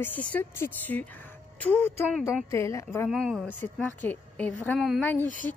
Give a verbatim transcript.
Aussi ce petit dessus, tout en dentelle. Vraiment, euh, cette marque est, est vraiment magnifique.